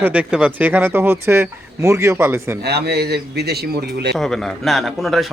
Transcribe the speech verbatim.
দেখতে পাচ্ছি এখানে তো হচ্ছে মুরগিও পালেছেন। আমি এই যে বিদেশি মুরগিগুলো হবে না না না কোনোটাই